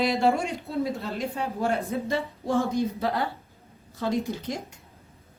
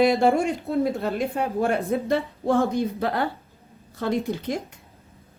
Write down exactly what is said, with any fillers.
ضروري تكون متغلفة بورق زبدة. وهضيف بقى خليط الكيك